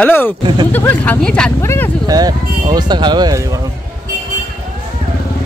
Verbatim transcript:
Hello, তুমি তো পুরো ঘামিয়ে চান করে গেছো। হ্যাঁ, অবস্থা খারাপ হয়ে গেছে।